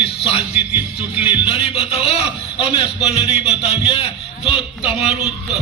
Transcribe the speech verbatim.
શાંતિથી ચૂંટણી લડી બતાવો. અમે લડી બતાવીએ જો તમારું